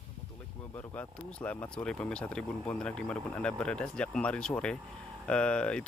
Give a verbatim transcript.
Assalamualaikum warahmatullahi wabarakatuh. Selamat sore pemirsa Tribun Pontianak dimanapun Anda berada. Sejak kemarin sore uh, itu